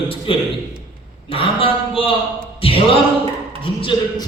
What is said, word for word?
특별히 남한과 대화로 문제를